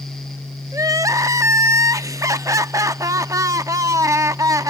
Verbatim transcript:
(no speech)